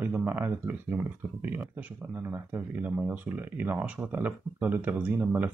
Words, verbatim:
أيضا مع إعادة الإثيريوم الافتراضية نكتشف أننا نحتاج إلى ما يصل إلى عشرة آلاف كتلة لتخزين الملف